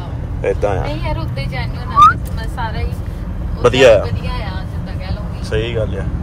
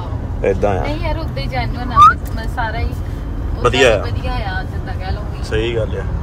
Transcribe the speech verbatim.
ਇਦਾਂ ਆ ਯਾਰ ਉੱਤੇ ਜੈਨੂਨ ਆ ਸਾਰਾ ਹੀ ਵਧੀਆ ਵਧੀਆ ਆ ਜਿੱਦਾਂ ਕਹਿ ਲਓ ਸਹੀ ਗੱਲ ਆ